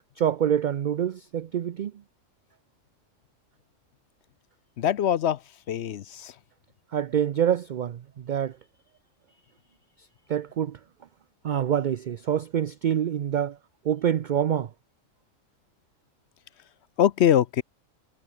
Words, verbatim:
chocolate and noodles activity. That was a phase. A dangerous one that that could uh, what I say suspend still in the open trauma. Okay, okay.